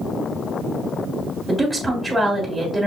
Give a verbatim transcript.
The Duke's punctuality at dinner